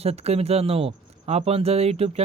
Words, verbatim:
शेतकरी मित्रांनो, आपण जर यूट्यूब